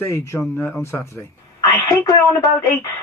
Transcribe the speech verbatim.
stage on uh, on Saturday? I think we're on about eight